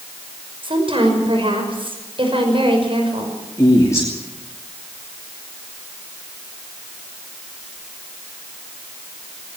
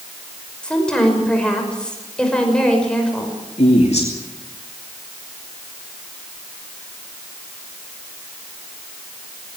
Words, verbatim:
Sometime, perhaps, if I'm very careful. Ease.